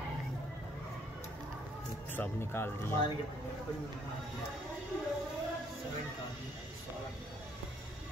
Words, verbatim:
सब निकाल दिया।